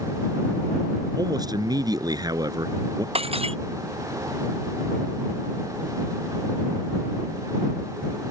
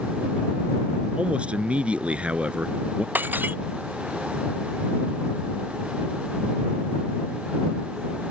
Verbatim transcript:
Almost immediately, however,